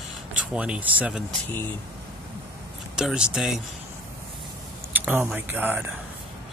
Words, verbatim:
twenty seventeen, Thursday. Oh my God.